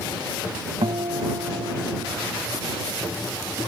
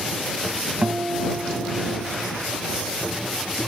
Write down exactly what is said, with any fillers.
(no speech)